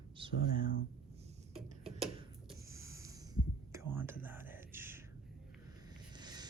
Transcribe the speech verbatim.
Slow down. Go onto that edge.